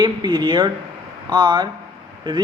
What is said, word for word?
same period are